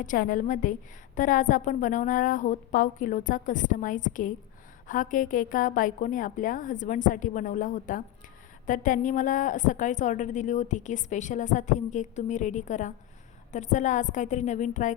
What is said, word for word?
चॅनलमध्ये. तर आज आपण बनवणार आहोत पाव किलोचा कस्टमाइज केक. हा केक एका बायकोने आपल्या हजबंडसाठी बनवला होता. तर त्यांनी मला सकाळीच ऑर्डर दिली होती की स्पेशल असा थीम केक तुम्ही रेडी करा. तर चला आज काहीतरी नवीन ट्राय